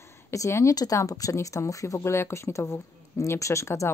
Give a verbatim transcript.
Wiecie, ja nie czytałam poprzednich tomów i w ogóle jakoś mi to nie przeszkadzało.